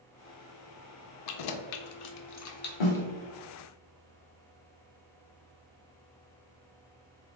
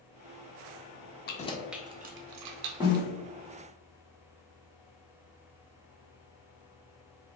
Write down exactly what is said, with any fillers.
(no speech)